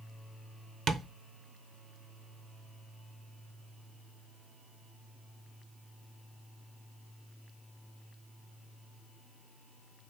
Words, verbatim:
(no speech)